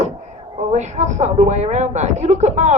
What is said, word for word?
Well, they have found a way around that. If you look at Mars,